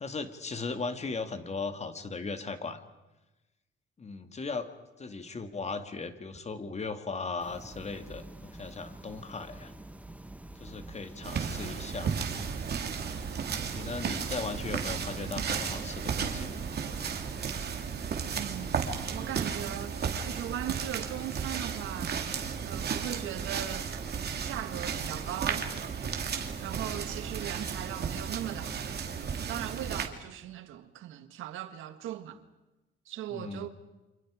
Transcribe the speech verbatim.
但是其实湾区也有很多好吃的粤菜馆，嗯，就要自己去挖掘，比如说五月花啊之类的。我想想，东海啊，就是可以尝试一下。你呢？你在湾区有没有发掘到什么好吃的东西？我感觉就是湾区的中餐的话，呃，我会觉得价格比较高，然后其实原材料没有那么的好，当然味道就是那种可能调料比较重嘛，所以我就